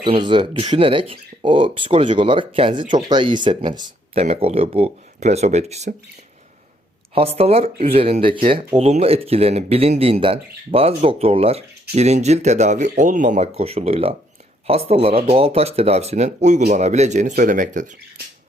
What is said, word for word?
yaptığınızı düşünerek o psikolojik olarak kendinizi çok daha iyi hissetmeniz demek oluyor bu plasebo etkisi. Hastalar üzerindeki olumlu etkilerini bilindiğinden bazı doktorlar birincil tedavi olmamak koşuluyla hastalara doğal taş tedavisinin uygulanabileceğini söylemektedir.